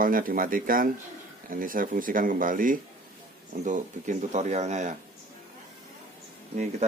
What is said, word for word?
Tutorialnya dimatikan. Ini saya fungsikan kembali untuk bikin tutorialnya ya. Ini kita